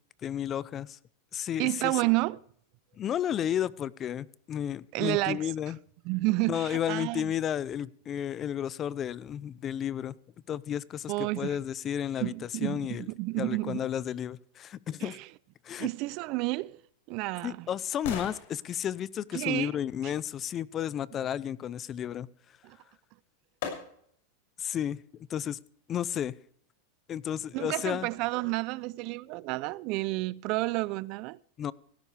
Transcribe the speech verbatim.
de mil hojas. Sí, ¿Y está sí, sí. bueno? No lo he leído porque me, El me de likes. intimida. No, igual me Ah, intimida el, eh, el grosor del, del libro. Top diez cosas que pues. puedes decir en la habitación y, el, y hable- cuando hablas del libro. ¿Y si son mil? Sí, Nah. o son más, es que si has visto es que es un libro ¿Qué? inmenso, sí, puedes matar a alguien con ese libro. Sí, entonces, no sé. Entonces, o ¿Nunca has sea, empezado nada de este libro? ¿Nada? ¿Ni el prólogo? ¿Nada? no.